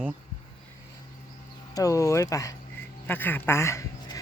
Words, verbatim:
โอ้ยป่ะปลาขาปลา